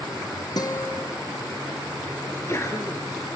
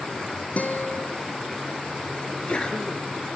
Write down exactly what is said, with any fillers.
(no speech)